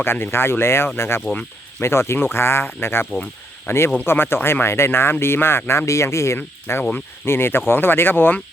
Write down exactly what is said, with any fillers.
ประกันสินค้าอยู่แล้วนะครับผมไม่ทอดทิ้งลูกค้านะครับผมอันนี้ผมก็มาเจาะให้ใหม่ได้น้ำดีมากน้ำดีอย่างที่เห็นนะครับผมนี่นี่เจ้าของสวัสดีครับผม